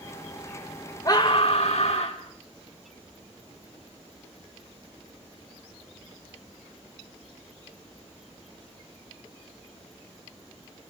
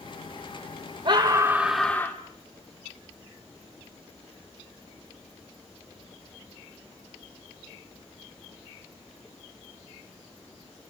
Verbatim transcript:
(no speech)